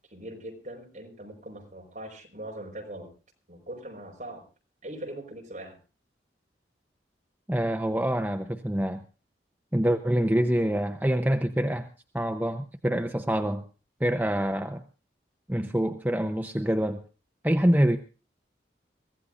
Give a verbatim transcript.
كبير جدا، انت ممكن ما تتوقعش معظم النتائج غلط من كتر ما صعب. اي فريق ممكن يكسب اي حاجه. آه هو اه انا بشوف ان الدوري الانجليزي آه، ايا كانت الفرقه، سبحان الله الفرقه لسه صاعده، فرقه من فوق، فرقه من نص الجدول، اي حد هيضيف.